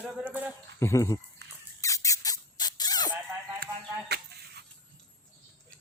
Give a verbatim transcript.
ไปเลยไปเลยไปเลยไปไปไปไป